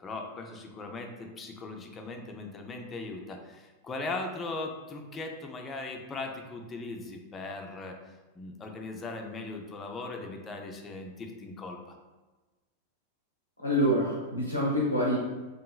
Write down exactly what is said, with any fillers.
però questo sicuramente psicologicamente, mentalmente aiuta. Quale altro trucchetto magari pratico utilizzi per, mhmm, organizzare meglio il tuo lavoro ed evitare di sentirti in colpa? Allora, diciamo che qua i